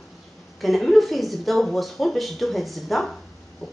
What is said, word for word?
كنعملوا فيه الزبده وهو سخون باش تذوب هاد الزبده